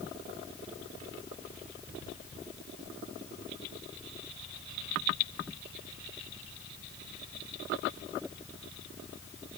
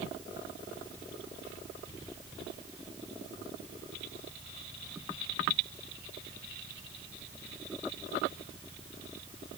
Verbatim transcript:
(no speech)